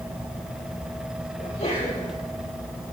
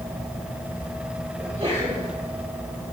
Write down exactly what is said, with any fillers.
(no speech)